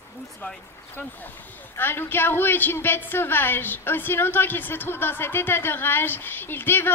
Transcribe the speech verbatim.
Un loup-garou est une bête sauvage. Aussi longtemps qu'il se trouve dans cet état de rage, il dévore